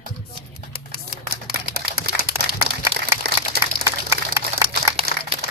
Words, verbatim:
(no speech)